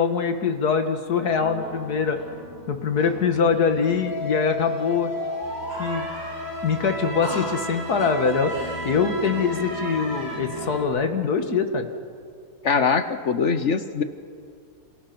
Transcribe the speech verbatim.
um episódio surreal no primeiro, no primeiro episódio ali, e aí acabou que me cativou a assistir sem parar, velho. Eu, eu terminei esse, esse Solo Leveling em dois dias, velho. Caraca, pô, dois dias.